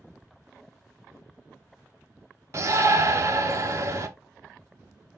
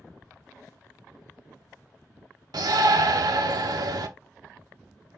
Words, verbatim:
(no speech)